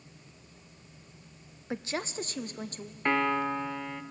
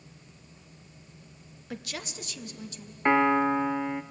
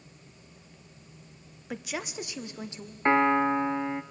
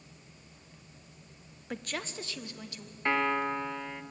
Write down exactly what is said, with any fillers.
But just as she was going to